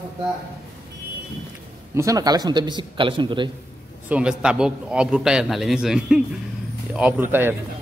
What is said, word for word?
मुझे ना कलेक्शन तो बेसिक कलेक्शन करे सो उनका ताबो ऑब्रूटा यार ना लेनी से ऑब्रूटा यार